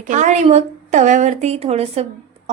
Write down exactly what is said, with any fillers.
आणि मग तव्यावरती थोडंसं